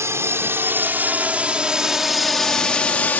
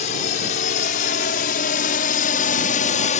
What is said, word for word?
(no speech)